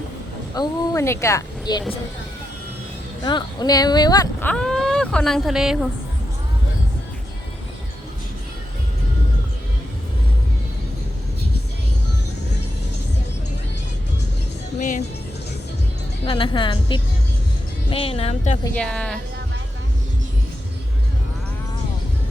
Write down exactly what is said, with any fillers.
โอ้วันนี้กะเย็นชุ่มฉ่ำเนาะวันนี้ไม่วัดอ๋อขอนั่งทะเลพอแม่ร้านอาหารติดแม่น้ำเจ้าพระยา